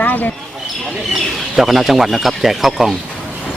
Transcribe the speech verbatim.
ได้เลยเจ้าคณะจังหวัดนะครับแจกข้าวกล่อง